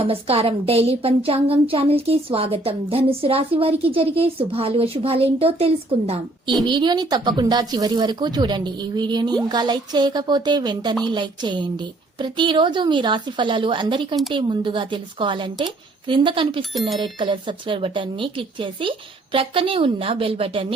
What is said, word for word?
నమస్కారం. డైలీ పంచాంగం ఛానల్ కి స్వాగతం. ధనుసు రాశి వారికి జరిగే శుభాలు అశుభాలేంటో తెలుసుకుందాం. ఈ వీడియోని తప్పకుండా చివరి వరకు చూడండి. ఈ వీడియోని ఇంకా లైక్ చేయకపోతే వెంటనే లైక్ చేయండి. ప్రతిరోజు మీ రాశి ఫలాలు అందరికంటే ముందుగా తెలుసుకోవాలంటే క్రింద కనిపిస్తున్న రెడ్ కలర్ సబ్స్క్రైబ్ బటన్ ని క్లిక్ చేసి ప్రక్కనే ఉన్న బెల్ బటన్ ని